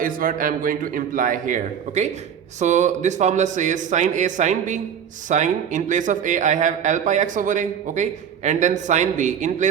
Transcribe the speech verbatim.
is what I am going to imply here. Okay, so this formula says sine A sine B, sine in place of A I have L pi x over A, okay, and then sine B in place